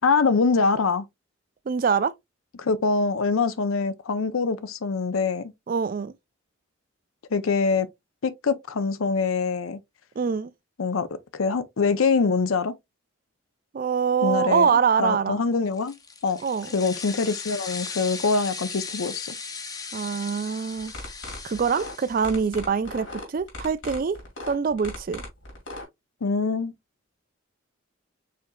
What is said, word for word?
아, 나 뭔지 알아. 뭔지 알아? 그거 얼마 전에 광고로 봤었는데 어, 어. 되게 B급 감성의 응. 뭔가 그 한- 외계인 뭔지 알아? 어, 어, 옛날에 알아, 알아, 나왔던 알아. 한국 영화? 어, 어. 그거 김태리 출연하는 그거랑 약간 비슷해 보였어. 아, 그거랑 그 다음이 이제 마인크래프트, 팔등이, 썬더볼츠. 음,